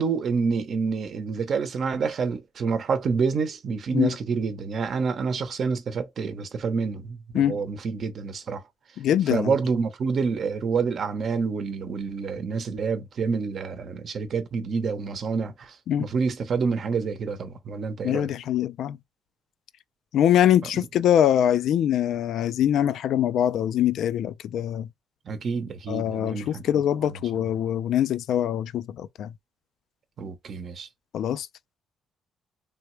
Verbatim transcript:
ان ان الذكاء الاصطناعي دخل في مرحله البيزنس بيفيد مم. ناس كتير جدا. يعني انا انا شخصيا استفدت بستفاد منه، مم. هو مفيد جدا الصراحه. جدا. فبرضه المفروض ال- رواد الاعمال وال- والناس اللي هي بتعمل آه، شركات جديده ومصانع مم. المفروض يستفادوا من حاجه زي كده طبعا، ولا انت ايه ايوه دي رايك؟ حقيقة فعلا. المهم يعني انت شوف كده، عايزين آه، عايزين نعمل حاجة مع بعض، او عايزين نتقابل او كده. اكيد اكيد آه، هنعمل شوف حاجه كده مع بعض ظبط ان و... شاء الله. و... وننزل سوا واشوفك او بتاع. اوكي ماشي. خلاص.